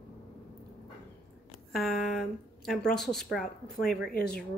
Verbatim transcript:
Um, a Brussels sprout flavor is